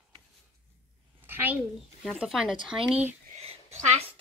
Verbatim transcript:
Tiny. You have to find a tiny plastic